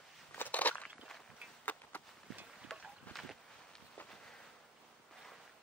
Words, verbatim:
(no speech)